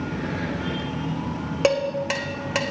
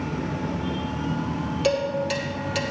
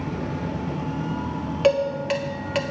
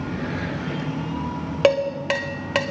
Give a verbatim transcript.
(no speech)